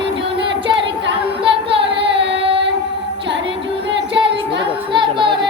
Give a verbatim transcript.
চার কান্দা করে চার জুনে চার কান্দা করে